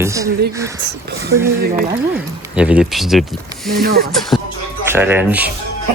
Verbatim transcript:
Ça me dégoûte. Il y avait des puces de lit. Mais non. Challenge.